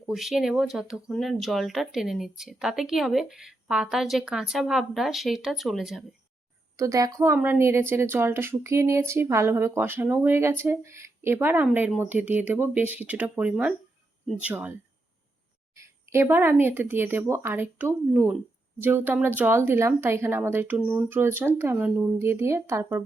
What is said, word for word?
কষিয়ে নেব যতক্ষণের জলটা টেনে নিচ্ছে। তাতে কি হবে, পাতার যে কাঁচা ভাবটা সেইটা চলে যাবে। তো দেখো আমরা নেড়ে চেড়ে জলটা শুকিয়ে নিয়েছি, ভালোভাবে কষানো হয়ে গেছে। এবার আমরা এর মধ্যে দিয়ে দেব বেশ কিছুটা পরিমাণ জল। এবার আমি এতে দিয়ে দেব আরেকটু নুন। যেহেতু আমরা জল দিলাম তাই এখানে আমাদের একটু নুন প্রয়োজন, তো আমরা নুন দিয়ে দিয়ে তারপর